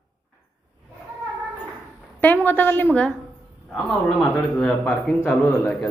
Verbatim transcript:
Time ಗೊತ್ತಾಗಲ್ಲ ನಿಮ್ಗೆ ಮಾತಾಡ್ತದ parking ಚಾಲೂ ಅದಲ್ಲ.